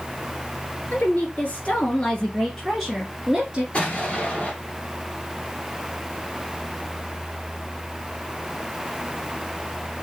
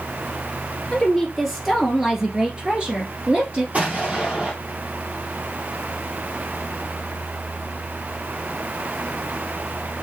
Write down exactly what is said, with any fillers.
Underneath this stone lies a great treasure. Lift it.